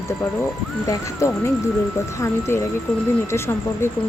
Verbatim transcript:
বলতে পারো। দেখা তো অনেক দূরের কথা, আমি তো এর আগে কোনোদিন এটা সম্পর্কে কোনো